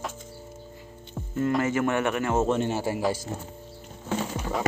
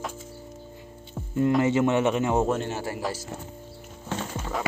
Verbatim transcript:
medyo malalaki na kukunin natin guys, no?